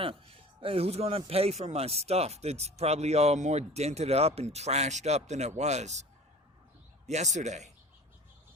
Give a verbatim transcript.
Hey, who's going to pay for my stuff that's probably all more dented up and trashed up than it was yesterday?